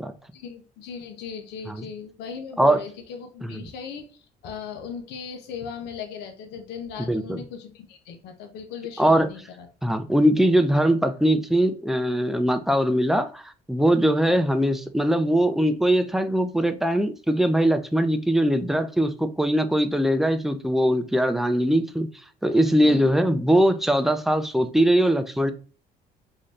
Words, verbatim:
बात है। जी, जी, जी, जी, हाँ, जी। वही मैं बोल और रही थी कि वो हुँ, हमेशा ही अ, उनके सेवा में लगे रहते थे, दिन-रात उन्होंने बिल्कुल। कुछ भी नहीं देखा था, बिल्कुल विश्राम और नहीं करा था। हाँ, उनकी जो धर्म पत्नी थी अ, माता उर्मिला, वो जो है हमेशा मतलब वो उनको ये था कि वो पूरे टाइम, क्योंकि भाई लक्ष्मण जी की जो निद्रा थी उसको कोई ना कोई तो लेगा ही, क्योंकि वो उनकी अर्धांगिनी थी। तो इसलिए जो हुँ, है वो चौदह साल सोती रही और लक्ष्मण